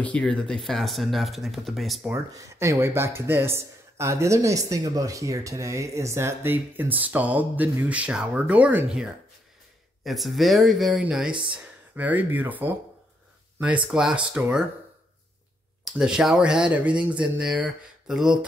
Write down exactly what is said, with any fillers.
heater that they fastened after they put the baseboard. Anyway, back to this. Uh, the other nice thing about here today is that they installed the new shower door in here. It's very, very nice, very beautiful. Nice glass door. The shower head, everything's in there. The little